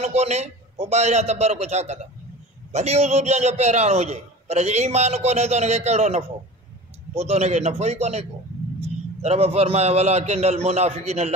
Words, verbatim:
कोने पोइ ॿाहिरियां तबरक छा कंदा भली हुज़ूर जंहिंजो पहिराण हुजे पर जे ईमान कोन्हे त हुनखे कहिड़ो नफ़ो पोइ त हुनखे नफ़ो ई कोन्हे को रब फरमायो वलाकिन अल मुनाफ़िकीन